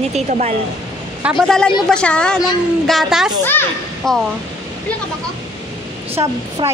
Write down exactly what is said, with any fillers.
Ni Tito Bal. Papadalan mo ba siya ng gatas? Oh. Ilan ka ba ko? Sa fry.